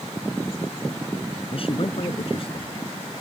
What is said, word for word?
Machine gun fire purchased.